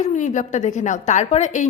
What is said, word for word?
mini ব্লগটা দেখে নাও, তারপরে এই